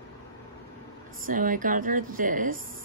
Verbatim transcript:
So I got her this.